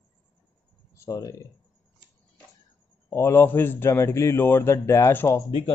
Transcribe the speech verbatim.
sorry all of is dramatically lower the dash of the